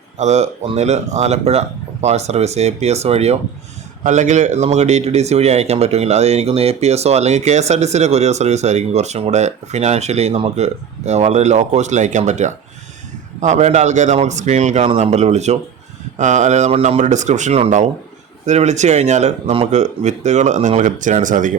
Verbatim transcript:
അത് ഒന്നിൽ Alappuzha parcel service A P S വഴിയോ അല്ലെങ്കിൽ നമുക്ക് ഡി ടി ഡി സി വഴി അയക്കാൻ പറ്റുമെങ്കിൽ അത് എനിക്കൊന്ന് എ പി എസോ അല്ലെങ്കിൽ കെ എസ് ആർ ടി സിയുടെ കൊറിയർ സർവീസ് ആയിരിക്കും കുറച്ചും കൂടെ ഫിനാൻഷ്യലി നമുക്ക് വളരെ ലോ കോസ്റ്റിൽ അയക്കാൻ പറ്റുക. വേണ്ട ആൾക്കാർ നമുക്ക് സ്ക്രീനിൽ കാണുന്ന നമ്പറിൽ വിളിച്ചോ, അല്ലെങ്കിൽ നമ്മുടെ നമ്പർ ഡിസ്ക്രിപ്ഷനിലുണ്ടാവും. ഇതിൽ വിളിച്ചു കഴിഞ്ഞാൽ നമുക്ക് വിത്തുകൾ നിങ്ങൾക്ക് എത്തിച്ചേരാൻ സാധിക്കും.